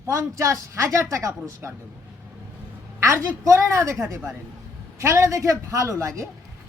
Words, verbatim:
পঞ্চাশ হাজার টাকা পুরস্কার দেব। আর যদি করে না দেখাতে পারেন, খেলাটা দেখে ভালো লাগে,